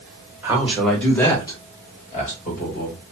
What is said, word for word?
How shall I do that? Asked Popopo.